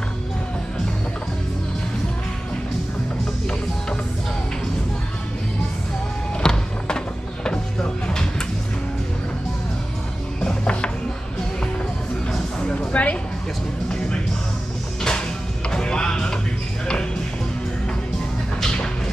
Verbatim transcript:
Ready? Yes, ma'am.